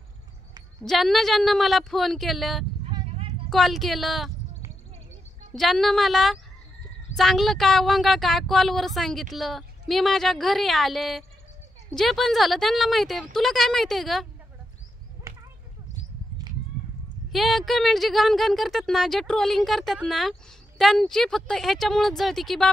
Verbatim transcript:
ज्यांना ज्यांना मला फोन केलं, कॉल केलं, ज्यांना मला चांगलं काय वांगळ काय कॉलवर सांगितलं, मी माझ्या घरी आले, जे पण झालं त्यांना माहिती आहे. तुला काय माहिती आहे ग? हे कमेंट जी घाण घाण करतात ना, जे ट्रोलिंग करतात ना, त्यांची फक्त ह्याच्यामुळेच जळती की बाबा